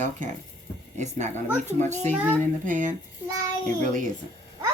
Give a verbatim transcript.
Okay. It's not going to be too much seasoning in the pan. It really isn't.